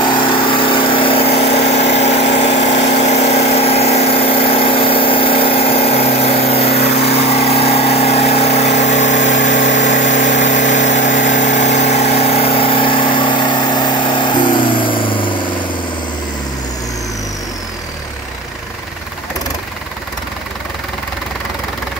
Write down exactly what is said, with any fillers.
(no speech)